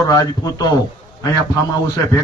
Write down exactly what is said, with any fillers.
રાજપૂતો અહીંયા ફાર્મ હાઉસે ભેગા